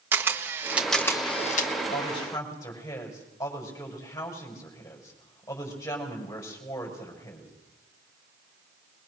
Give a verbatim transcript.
All those trumpets are his. All those gilded housings are his. All those gentlemen wear swords that are his.